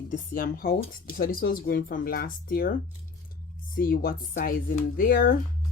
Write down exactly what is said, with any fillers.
This yam out. So this was growing from last year. See what size in there.